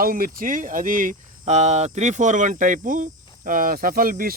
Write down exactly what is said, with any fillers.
ఆవు మిర్చి అది three four one type Safal B